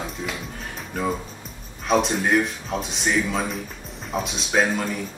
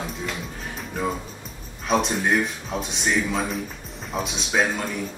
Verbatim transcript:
I'm doing, you know, how to live, how to save money, how to spend money,